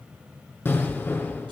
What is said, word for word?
(no speech)